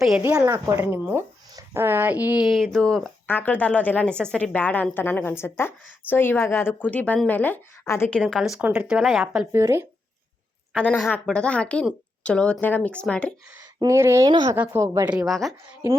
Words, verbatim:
ಎದೆ ಹಾಲನ್ನ ಹಾಕ್ಕೊಡ್ರಿ ನೀವು. ಈ ಇದು ಆಕಳದಲ್ಲೂ ಅದೆಲ್ಲ ನೆಸಸರಿ ಬೇಡ ಅಂತ ನನಗೆ ಅನ್ಸುತ್ತೆ. ಸೊ ಇವಾಗ ಅದು ಕುದಿ ಬಂದಮೇಲೆ ಅದಕ್ಕೆ ಇದನ್ನು ಕಲಿಸ್ಕೊಂಡಿರ್ತೀವಲ್ಲ ಆ್ಯಪಲ್ ಪ್ಯೂರಿ ಅದನ್ನು ಹಾಕ್ಬಿಡೋದು. ಹಾಕಿ ಚಲೋ ಹೊತ್ನಾಗ ಮಿಕ್ಸ್ ಮಾಡಿರಿ. ನೀರೇನು ಹಾಕಕ್ಕೆ ಹೋಗ್ಬೇಡ್ರಿ. ಇವಾಗ ಇನ್ನು